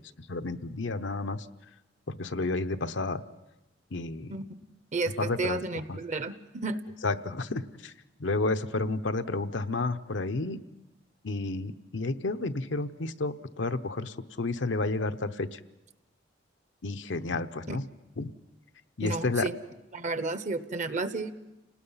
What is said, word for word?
es solamente un día nada más, porque solo iba a ir de pasada. Y Ujú. Y un par después de te ibas en preguntas el más. crucero. Exacto. Luego de eso fueron un par de preguntas más por ahí y, y ahí quedó y me dijeron, listo, puede recoger su, su visa, le va a llegar tal fecha. Y genial, pues, ¿no? Y esta No, es la, sí, la verdad, sí, obtenerla sí.